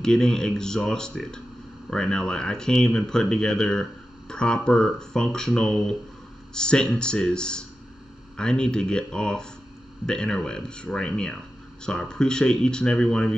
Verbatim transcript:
getting exhausted right now. Like, I can't even put together proper functional sentences. I need to get off the interwebs right now. So I appreciate each and every one of you